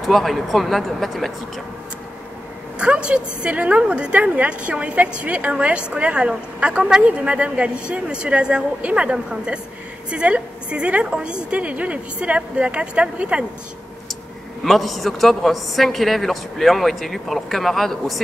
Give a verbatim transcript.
Victoire à une promenade mathématique. trente-huit, c'est le nombre de terminales qui ont effectué un voyage scolaire à Londres. Accompagnés de Madame Galifier, Monsieur Lazaro et Madame Prantès, ces, ces élèves ont visité les lieux les plus célèbres de la capitale britannique. Mardi six octobre, cinq élèves et leurs suppléants ont été élus par leurs camarades au C.